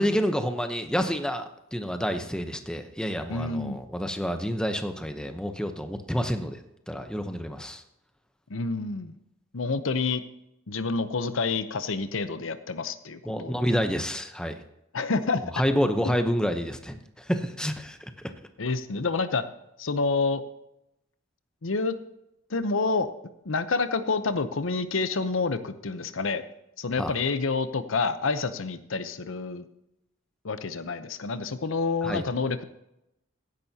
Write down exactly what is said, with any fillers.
いけるんかほんまに安いなっていうのが第一声でして、いやいやもうあの、うん、私は人材紹介で儲けようと思ってませんのでって言ったら喜んでくれます。うん、もう本当に自分の小遣い稼ぎ程度でやってますっていうこと。飲み代です。はい。ハイボールごはいぶんぐらいでいいですね。いいですね。でもなんかその言ってもなかなかこう多分コミュニケーション能力っていうんですかね。そのやっぱり営業とか挨拶に行ったりするわけじゃないですか。なんでそこのなんか能力